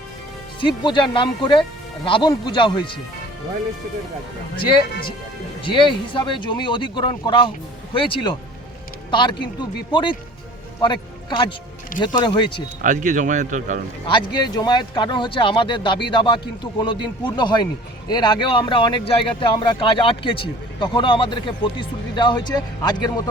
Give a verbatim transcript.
শিব পূজার নাম করে রাবণ পূজা হয়েছে। যে যে হিসাবে জমি অধিগ্রহণ করা হয়েছিল তার কিন্তু বিপরীত অনেক কাজ ভেতরে হয়েছে। আজকে জমায়েতের কারণ আজকে জমায়েত কারণ হচ্ছে আমাদের দাবি দাবা কিন্তু কোনো দিন পূর্ণ হয়নি। এর আগেও আমরা অনেক জায়গাতে আমরা কাজ আটকেছি, তখনও আমাদেরকে প্রতিশ্রুতি দেওয়া হয়েছে। আজকের মতো